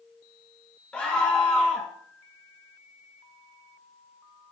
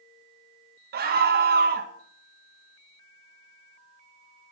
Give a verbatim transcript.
(no speech)